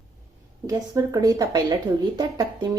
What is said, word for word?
गॅसवर कढई तापायला ठेवली, त्यात टाकते मी